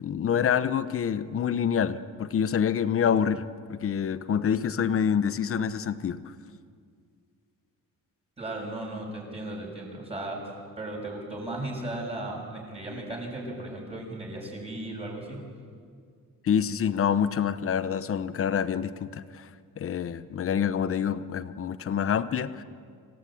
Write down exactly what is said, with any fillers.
no era algo que muy lineal, porque yo sabía que me iba a aburrir, porque como te dije, soy medio indeciso en ese sentido. Claro, no, no, te entiendo, te entiendo. O sea, pero ¿te gustó más esa, la, la ingeniería mecánica que, por ejemplo, ingeniería civil o algo así? Sí, sí, sí, no, mucho más, la verdad son carreras bien distintas. Eh, mecánica, como te digo, es mucho más amplia